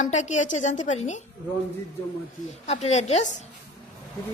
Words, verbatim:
নামটা কি আছে জানতে পারিনি। রঞ্জিত জমাতিয়া। আপনার অ্যাড্রেস?